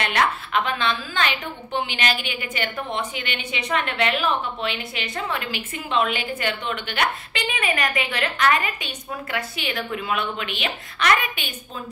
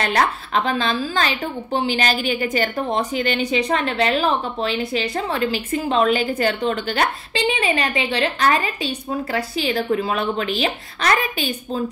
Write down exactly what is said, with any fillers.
അല്ല. അപ്പം നന്നായിട്ട് ഉപ്പും വിനാഗിരിയൊക്കെ ചേർത്ത് വാഷ് ചെയ്തതിന് ശേഷം അതിൻ്റെ വെള്ളമൊക്കെ പോയതിന് ശേഷം ഒരു മിക്സിംഗ് ബൗളിലേക്ക് ചേർത്ത് കൊടുക്കുക. പിന്നീട് ഇതിനകത്തേക്ക് ഒരു അര ടീസ്പൂൺ ക്രഷ് ചെയ്ത കുരുമുളക് പൊടിയും അര ടീസ്പൂൺ